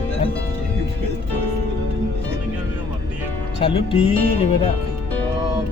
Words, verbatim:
ฉันรู้ดีเลยว่า